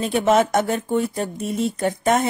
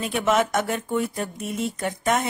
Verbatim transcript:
के बाद अगर कोई तब्दीली करता है